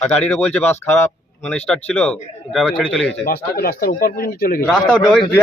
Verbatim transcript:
আর গাড়িটা বলছে বাস খারাপ, মানে স্টার্ট ছিল, ড্রাইভার ছেড়ে চলে গেছে। বাসটা তো রাস্তার উপর পর্যন্ত চলে গেছে। রাস্তা